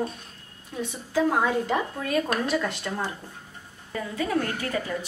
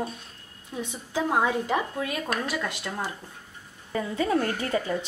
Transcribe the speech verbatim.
இது சுத்தமாக ஆறிட்டா புழிய கொஞ்சம் கஷ்டமாக இருக்கும். இதை வந்து நம்ம இட்லி தட்டில் வச்சு